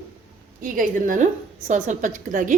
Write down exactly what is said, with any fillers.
ಈಗ ಇದನ್ನು ನಾನು ಸ್ವಲ್ಪ ಸ್ವಲ್ಪ ಚಿಕ್ಕದಾಗಿ